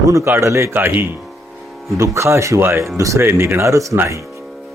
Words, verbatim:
शोधून काढले काही, दुःखाशिवाय दुसरे निघणारच नाही.